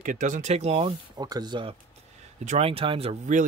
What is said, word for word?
It doesn't take long because uh, the drying times are really